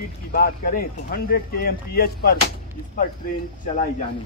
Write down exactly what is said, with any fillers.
speed की बात करें तो सौ के एम पी एच पर इस पर ट्रेन चलाई जानी